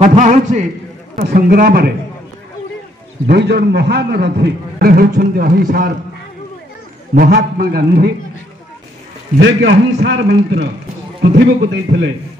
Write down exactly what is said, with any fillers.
कथा होचे संग्राम रे दुई जन महान रथी होछन्ते अहिंसार महात्मा गांधी जे कि अहिंसार मंत्र पृथ्वी को देथिले।